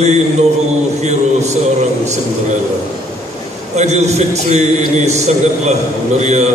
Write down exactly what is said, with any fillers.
Novel hero seorang Cinderella. Ideal victory ini sangatlah meriah.